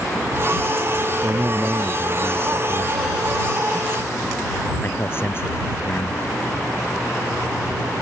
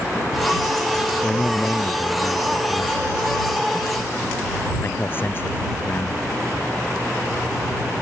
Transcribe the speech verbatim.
So many memories are erased in flashbacks. I felt centuries of pain.